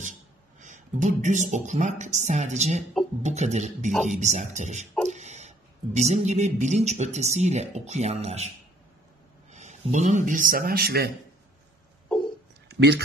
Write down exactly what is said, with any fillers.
Bu düz okumak sadece bu kadar bilgiyi bize aktarır. Bizim gibi bilinç ötesiyle okuyanlar bunun bir savaş ve bir